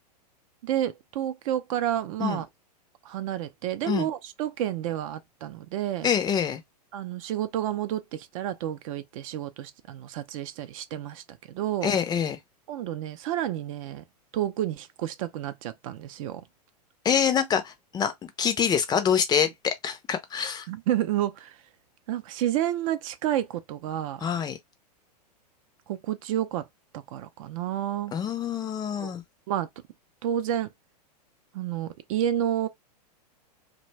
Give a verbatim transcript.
で、東京から、うん。まあ、離れて、でうん。も首都圏ではあったのええ、で、ええ。あの仕事が戻ってきたら東京行って仕事して、あの撮影したりしてましたけえど、え、今度ね、さらにね、遠くに引っ越したくなっちゃったんですよ。ええ。ええ、なんか、な、聞いていいですか？どうしてって。なんか、あのなんか自然が近いことがはい。心地よかったからかな。うーん。まあ、と当然、あの家の